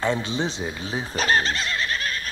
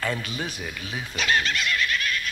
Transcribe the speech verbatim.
and lizard lithers.